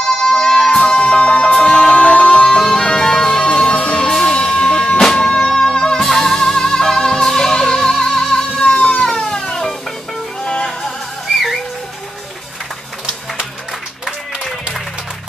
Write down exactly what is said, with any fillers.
(no speech)